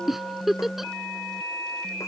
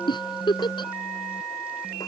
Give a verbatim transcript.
(no speech)